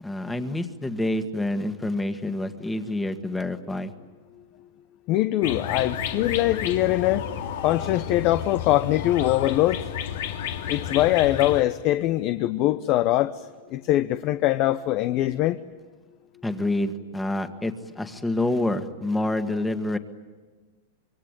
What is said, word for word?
Uh, I miss the days when information was easier to verify. Me too. I feel like we are in a constant state of uh, cognitive overloads. It's why I love escaping into books or arts. It's a different kind of uh, engagement. Agreed. Uh, it's a slower, more deliberate